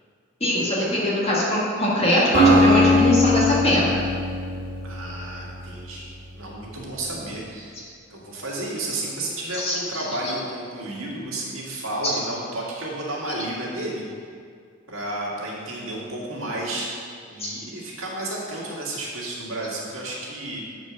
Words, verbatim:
Isso, vai depender do caso con concreto, pode haver uma diminuição dessa pena. Ah, entendi. Não, muito bom saber. Então vou fazer isso. Assim que você tiver com o trabalho concluído, você me fala, me dá um toque que eu vou dar uma lida nele para para entender um pouco mais e ficar mais atento nessas coisas do Brasil, que eu acho que